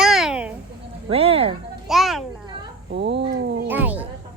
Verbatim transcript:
Where? Oh.